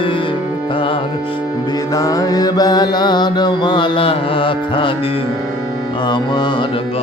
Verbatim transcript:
তার বিদায় বেলার মালা খানি আমার